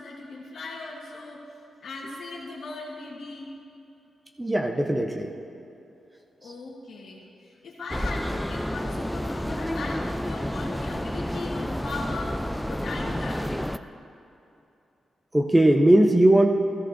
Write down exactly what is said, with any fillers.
that you can fly also and save the world maybe? Yeah, definitely. Okay. If I had only one superpower, I would go for the ability of power of time travel. Okay, means you want